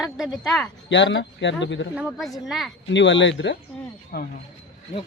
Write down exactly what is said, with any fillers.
ಯಾರನ್ನ ಯಾರು ದಬ್ಬಿದ್ರು? ನಮ್ಮ ಅಪ್ಪಾಜಿನ. ನೀವು ಅಲ್ಲೇ ಇದ್ರ?